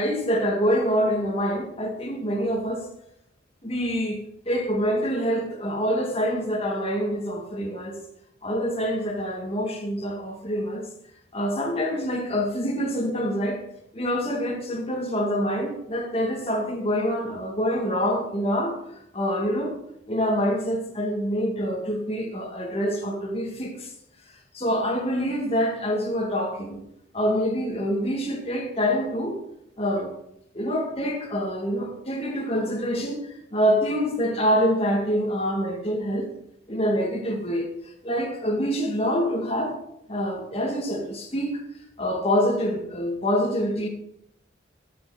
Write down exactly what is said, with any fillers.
that are going on in the mind, I think many of us, we take mental health, uh, all the signs that our mind is offering us, all the signs that our emotions are offering us. Uh, sometimes, like uh, physical symptoms, right? We also get symptoms from the mind that there is something going on, uh, going wrong in our, uh, you know, in our mindsets and need uh, to be uh, addressed or to be fixed. So I believe that as you were talking, uh, maybe uh, we should take time to, um, you know, take uh, you know, take into consideration uh, things that are impacting our mental health in a negative way. Like uh, we should learn to have, uh, as you said, to speak uh, positive uh, positivity